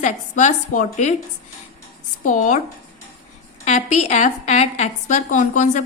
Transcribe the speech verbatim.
X बार spotted spot APF eight x बार कौन कौन से